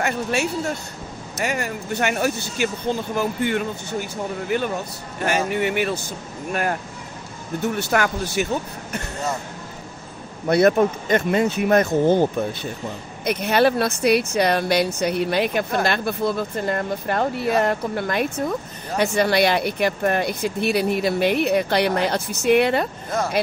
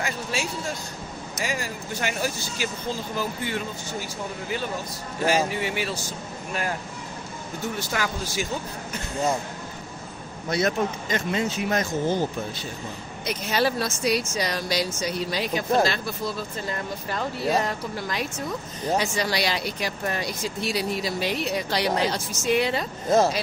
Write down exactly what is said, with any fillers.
Eigenlijk levendig. We zijn ooit eens een keer begonnen gewoon puur omdat we zoiets hadden, we willen wat. Ja. En nu inmiddels, nou ja, de doelen stapelen zich op. Ja. Maar je hebt ook echt mensen hiermee geholpen, zeg maar. Ik help nog steeds uh, mensen hiermee. Ik heb okay. vandaag bijvoorbeeld een uh, mevrouw die ja. uh, komt naar mij toe. Ja. En ze zegt, nou ja, ik, heb, uh, ik zit hier en hier en mee. Uh, kan je mij adviseren? Ja. En